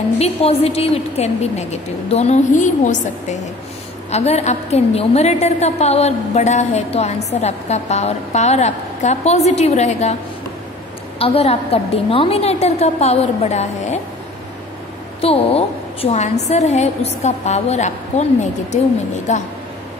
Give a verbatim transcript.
Can be positive, it can be negative, दोनों ही हो सकते हैं। अगर आपके न्यूमरेटर का पावर बड़ा है तो आंसर आपका पावर पावर आपका पॉजिटिव रहेगा। अगर आपका डिनोमिनेटर का पावर बड़ा है तो जो आंसर है उसका पावर आपको नेगेटिव मिलेगा।